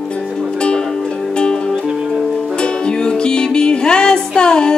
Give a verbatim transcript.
E o que me resta